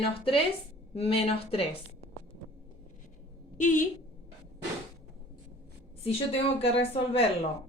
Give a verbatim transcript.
menos tres, menos tres. Y si yo tengo que resolverlo